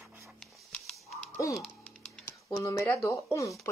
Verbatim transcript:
um. O numerador um.